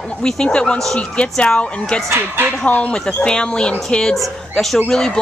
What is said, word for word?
We think that once she gets out and gets to a good home with a family and kids, that she'll really